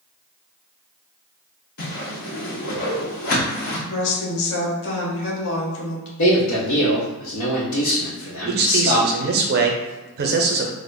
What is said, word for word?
Resting sad thun headlong from a Fate of Gabriel was no inducement for them Each to species stop. in this way possesses a